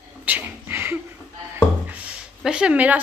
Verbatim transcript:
वैसे मेरा